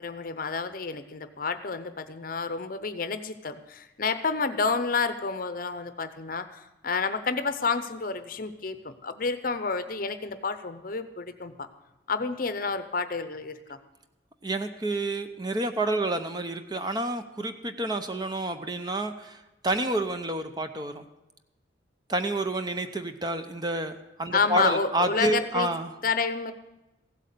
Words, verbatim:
வர முடியும். அதாவது எனக்கு இந்த பாட்டு வந்து பார்த்தீங்கன்னா, ரொம்பவே எனர்ஜி தரும். நான் எப்ப டவுன்லாம் இருக்கும்போதெல்லாம் வந்து பார்த்தீங்கன்னா, அ நம்ம கண்டிப்பா சாங்ஸ்ன்ட்டு ஒரு விஷயம் கேட்போம். அப்படி இருக்கும்பொழுது, எனக்கு இந்த பாட்டு ரொம்பவே பிடிக்கும்பா. அப்படின்ட்டு எதனா ஒரு பாட்டுகள் இருக்கா? எனக்கு நிறைய பாடல்கள் அந்த மாரி இருக்கு. ஆனா, குறிப்பிட்டு நான் சொல்லணும் அப்படின்னா, "தனி ஒருவன்ல" ஒரு பாட்டு வரும். "தனி ஒருவன் நினைத்து விட்டால்" இந்த அந்த ஆமா. பாடல் உ அது ஆ. உலகத்தை தரை